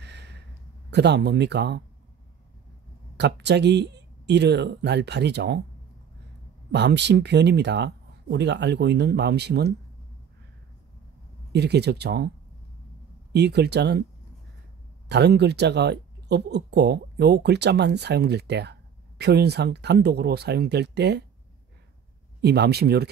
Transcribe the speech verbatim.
그 다음 뭡니까? 갑자기 일어날 발이죠. 마음심 변입니다. 우리가 알고 있는 마음심은 이렇게 적죠. 이 글자는 다른 글자가 없고 요 글자만 사용될 때, 표현상 단독으로 사용될 때 이 마음심이 이렇게